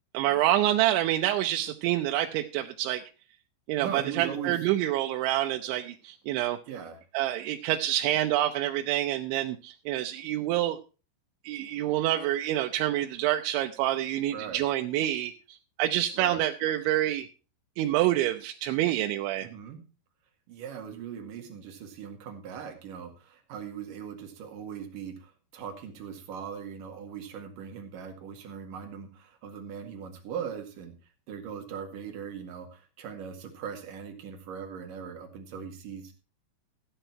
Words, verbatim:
Am I wrong on that? I mean, that was just the theme that I picked up. It's like, you know, by No, the he was time the third always movie rolled around, it's like, you know, yeah. uh, it cuts his hand off and everything, and then you know, it's, you will, you will never, you know, turn me to the dark side, Father. You need to Right. join me. I just found Right. that very, very emotive to me, anyway. Mhm. Yeah, it was really amazing just to see him come back, you know, how he was able just to always be talking to his father, you know, always trying to bring him back, always trying to remind him of the man he once was. And there goes Darth Vader, you know, trying to suppress Anakin forever and ever up until he sees